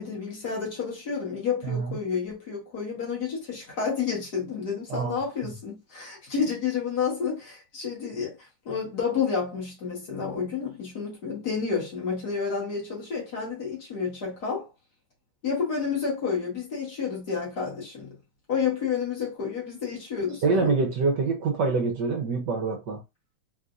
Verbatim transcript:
bilgisayarda çalışıyordum. Hı Yapıyor, hı. koyuyor, yapıyor, koyuyor. Ben o gece taşikardi geçirdim. Dedim sen ne A! yapıyorsun? Gece gece bundan sonra şey diye. O double yapmıştı mesela o gün. Hiç unutmuyorum. Deniyor şimdi. Makineyi öğrenmeye çalışıyor. Kendi de içmiyor çakal. Yapıp önümüze koyuyor. Biz de içiyoruz diğer kardeşimle. O yapıyor önümüze koyuyor. Biz de içiyoruz. Şeyle mi getiriyor peki? Kupayla getiriyor değil mi? Büyük bardakla.